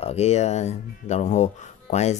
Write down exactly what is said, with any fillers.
ở cái uh, dòng đồng hồ. Quay